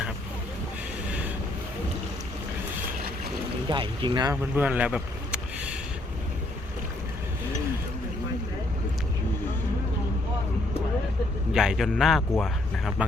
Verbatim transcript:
ครับใหญ่จริงนะเพื่อนๆแล้วแบบใหญ่จนน่ากลัวนะครับ